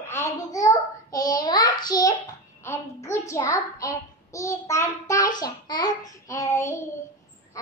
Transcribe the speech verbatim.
and so a shape and good job and he fantastic and